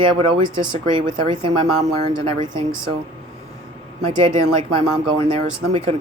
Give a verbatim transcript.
I would always disagree with everything my mom learned and everything, so my dad didn't like my mom going there, so then we couldn't